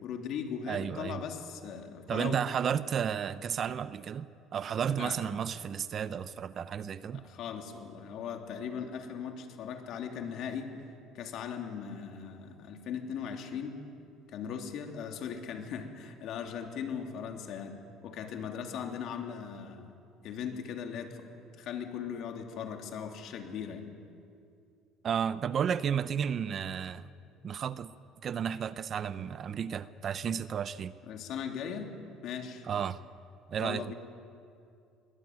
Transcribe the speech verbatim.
ورودريجو فاهم، ايوه طلع ايوه. بس آه، طب انت فراوده. حضرت آه، كاس عالم قبل كده، او حضرت مثلا لا ماتش في الاستاد، او اتفرجت على حاجه زي كده؟ لا خالص والله، هو تقريبا اخر ماتش اتفرجت عليه كان نهائي كاس عالم آه، ألفين واتنين وعشرين. كان روسيا آه سوري كان الارجنتين وفرنسا يعني. وكانت المدرسه عندنا عامله ايفنت كده اللي هي تف- تخلي كله يقعد يتفرج سوا في شاشه كبيره يعني. اه طب بقول لك ايه، ما تيجي ن- آه، نخطط كده نحضر كاس عالم امريكا بتاع ألفين وستة وعشرين؟ السنه الجايه ماشي خلاص. اه ايه يلا رايك؟ بينا.